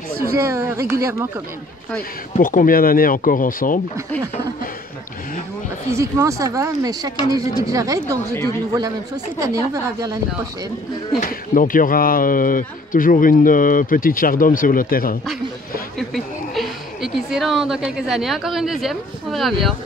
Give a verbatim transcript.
Sujet euh, régulièrement quand même. Oui. Pour combien d'années encore ensemble? Physiquement ça va, mais chaque année je dis que j'arrête, donc je dis de nouveau la même chose cette année, on verra bien l'année prochaine. Donc il y aura euh, toujours une euh, petite char d'homme sur le terrain. Oui. Et qui sait, dans, dans quelques années, encore une deuxième, on verra bien.